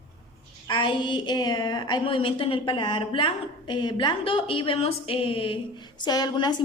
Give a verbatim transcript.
Hay, eh, hay movimiento en el paladar blan, eh, blando y vemos eh, si hay algunas